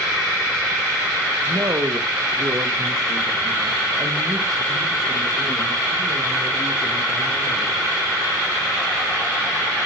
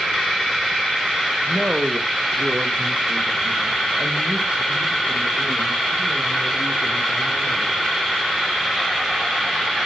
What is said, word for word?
No, you're welcome to that. And you can